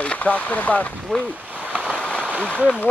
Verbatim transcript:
He's talking about sweet. He's been